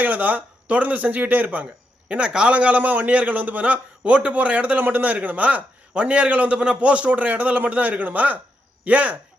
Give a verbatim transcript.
தான் தொடர்ந்து செஞ்சுக்கிட்டே இருப்பாங்க. ஏன்னா காலங்காலமாக வன்னியர்கள் வந்து போனால் ஓட்டு போடுற இடத்துல மட்டும்தான் இருக்கணுமா? வன்னியர்கள் வந்து போனால் போஸ்ட் ஓட்டுற இடத்துல மட்டும்தான் இருக்கணுமா? ஏன்